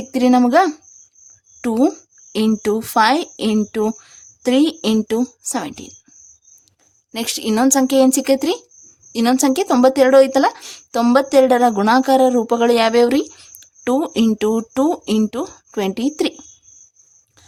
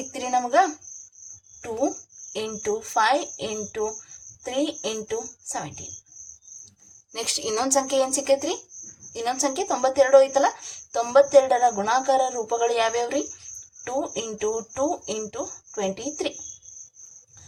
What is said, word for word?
ಸಿಕ್ತಿರಿ ನಮಗೆ two into five into three into seventeen. Next ಇನ್ನೊಂದು ಸಂಖ್ಯೆ ಏನು ಸಿಕ್ಕೈತ್ರಿ? ಇನ್ನೊಂದು ಸಂಖ್ಯೆ ತೊಂಬತ್ತೆರಡು ಐತಲ್ಲ, ತೊಂಬತ್ತೆರಡರ ಗುಣಾಕಾರ ರೂಪಗಳು ಯಾವ್ಯಾವ ರೀ? Two into two into twenty three.